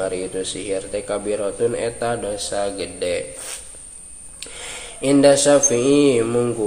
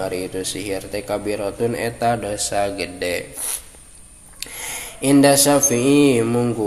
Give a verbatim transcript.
Ari itu sihir teh kabiratun eta dosa gede. Inda Syafi'i mungku